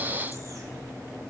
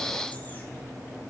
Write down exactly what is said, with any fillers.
(no speech)